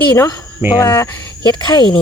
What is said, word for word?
ดีเนาะเพราะว่าเฮ็ดไข่นี่